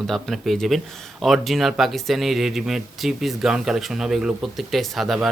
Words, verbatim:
মধ্যে আপনারা পেয়ে যাবেন। Original Pakistani readymade three piece gown collection হবে, এগুলো প্রত্যেকটাই সাদাবাহার